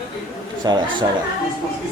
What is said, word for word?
Sarà, sarà.